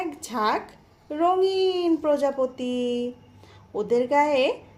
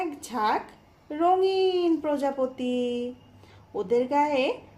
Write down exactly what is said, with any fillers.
এক ঝাঁক রঙিন প্রজাপতি, ওদের গায়ে